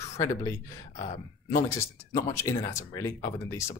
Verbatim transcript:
incredibly um, non-existent. Not much in an atom, really, other than these